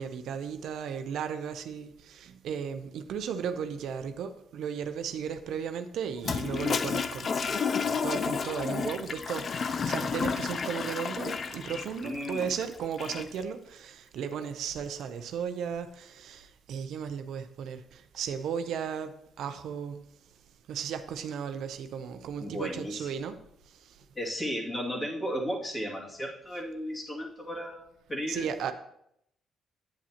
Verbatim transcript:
picadita, eh, larga así. Eh, incluso brócoli queda rico. Lo hierves si quieres previamente y luego lo pones con todo el huevo. De estos sartenes que son como redondos y profundos, puede ser, como para saltearlo. Le pones salsa de soya. Eh, ¿Qué más le puedes poner? Cebolla, ajo. No sé si has cocinado algo así, como, como un tipo de chop suey, ¿no? Eh, sí, no, no tengo. Wok se llama, ¿cierto? El instrumento para freír. Sí, a,